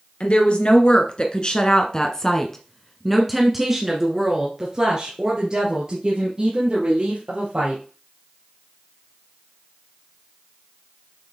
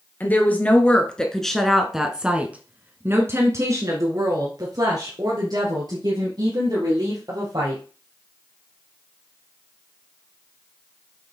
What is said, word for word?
And there was no work that could shut out that sight, no temptation of the world, the flesh, or the devil to give him even the relief of a fight.